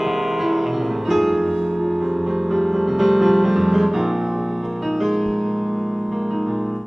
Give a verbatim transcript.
(no speech)